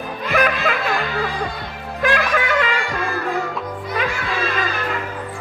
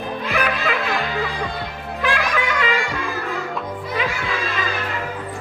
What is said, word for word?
(no speech)